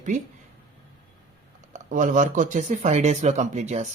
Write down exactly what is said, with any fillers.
వాళ్ళ వర్క్ వచ్చేసి ఫైవ్ డేస్లో కంప్లీట్ చేస్తారు.